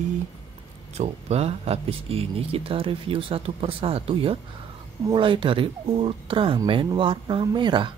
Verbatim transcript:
Coba habis ini kita review satu persatu ya. Mulai dari Ultraman warna merah.